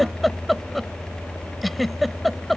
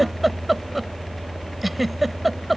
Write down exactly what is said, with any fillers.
(no speech)